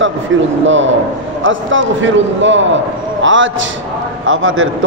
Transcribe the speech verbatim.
আস্তাগফিরুল্লাহ আস্তাগফিরুল্লাহ। আজ আমাদের